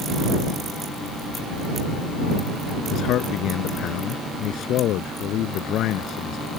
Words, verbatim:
His heart began to pound, and he swallowed to relieve the dryness in his